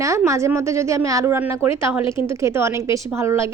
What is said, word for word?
না। মাঝে মধ্যে যদি আমি আলু রান্না করি তাহলে কিন্তু খেতে অনেক বেশি ভালো লাগে।